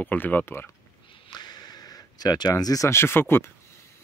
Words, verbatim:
cultivator. Ceea ce am zis am și făcut.